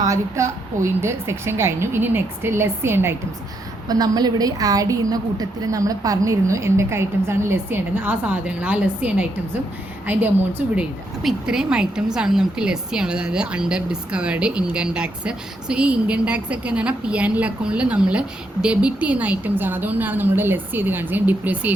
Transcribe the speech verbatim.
ആദ്യത്തെ point section കഴിഞ്ഞു. ഇനി നെക്സ്റ്റ് ലെസ് ചെയ്യേണ്ട ഐറ്റംസ്. അപ്പോൾ നമ്മളിവിടെ ആഡ് ചെയ്യുന്ന കൂട്ടത്തിൽ നമ്മൾ പറഞ്ഞിരുന്നു എന്തൊക്കെ ഐറ്റംസാണ് ലെസ് ചെയ്യേണ്ടത്. ആ സാധനങ്ങൾ, ആ ലെസ് ചെയ്യേണ്ട ഐറ്റംസും അതിൻ്റെ എമൗണ്ട്സും ഇവിടെ എഴുതുക. അപ്പോൾ ഇത്രയും ഐറ്റംസാണ് നമുക്ക് ലെസ് ചെയ്യാനുള്ളത്. അതായത് under discovered, income tax. So ഈ ഇൻകം ടാക്സ് ഒക്കെ എന്ന് പറഞ്ഞാൽ പി ആൻഡ് എൽ അക്കൗണ്ടിൽ നമ്മൾ ഡെബിറ്റ് ചെയ്യുന്ന ഐറ്റംസാണ്. അതുകൊണ്ടാണ് നമ്മളിവിടെ ലെസ് ചെയ്ത് കാണിച്ചത്. ഡിപ്രിസിയേഷൻ